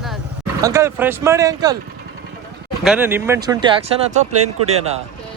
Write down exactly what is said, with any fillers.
Uncle fresh ಮಾಡಿ uncle ಗನ ನಿಂಬೆಹಣ್ಣು ಶುಂಠಿ ಹಾಕ್ಸೋಣ ಅಥವಾ ಪ್ಲೇನ್ ಕುಡಿಯೋಣ?